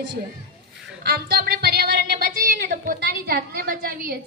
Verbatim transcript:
છીએ। આમ તો આપણે પર્યાવરણને બચાવીએ ને તો પોતાની જાતને બચાવીએ।